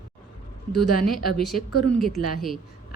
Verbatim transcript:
दुधाने अभिषेक करून घेतला आहे.